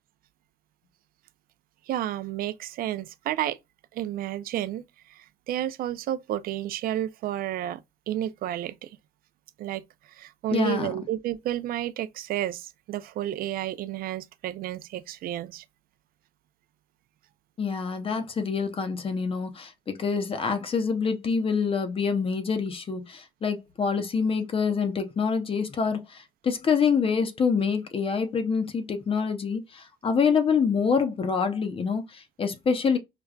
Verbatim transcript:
Yeah, makes sense. But I imagine there's also potential for uh, inequality. Like only Yeah, wealthy people might access the full A I enhanced pregnancy experience. yeah, that's a real concern, you know, because accessibility will uh, be a major issue. Like policymakers and technologists are discussing ways to make A I pregnancy technology available more broadly, you know, especially